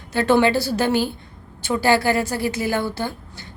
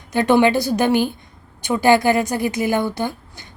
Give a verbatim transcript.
तर टोमॅटोसुद्धा मी छोट्या आकाराचा घेतलेला होता.